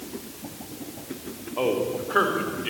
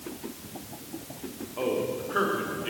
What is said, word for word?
Oh, curtain.